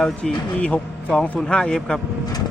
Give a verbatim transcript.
แอล จี อี หกสองศูนย์ห้า เอฟ ครับ